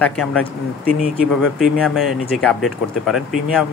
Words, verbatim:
তাকে আমরা তিনি কিভাবে প্রিমিয়ামে নিজেকে আপডেট করতে পারেন, প্রিমিয়াম